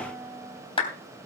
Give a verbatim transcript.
(no speech)